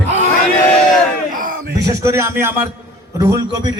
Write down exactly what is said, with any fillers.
বিশেষ করে আমি আমার রুহুল কবির